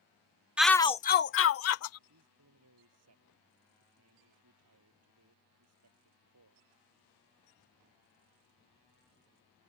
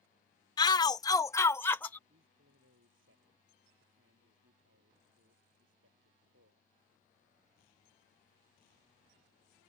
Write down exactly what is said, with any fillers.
Ow! Ow! Ow! Ow!